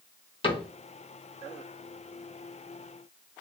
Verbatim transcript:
(no speech)